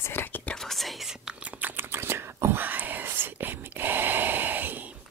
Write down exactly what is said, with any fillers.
Vou fazer aqui pra vocês um A S M R.